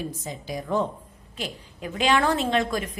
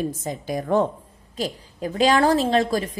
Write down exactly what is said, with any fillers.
insert a row. Okay. എവിടെയാണോ നിങ്ങൾക്കൊരു